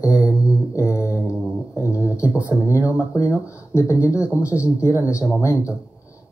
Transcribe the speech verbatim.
en, en, en el equipo femenino o masculino, dependiendo de cómo se sintiera en ese momento.